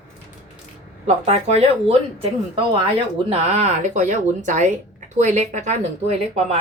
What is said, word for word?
หลอกตายคอยยะอุ่นเจ๊งหมุ่นโตวะยะอุ่นนะเล็กกว่ายะอุ่นใจถ้วยเล็กนะคะหนึ่งถ้วยเล็กประมาณ